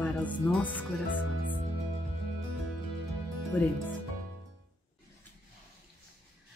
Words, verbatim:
para os nossos corações. Oremos.